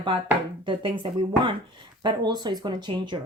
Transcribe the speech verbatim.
about the, the things that we want, but also it's going to change your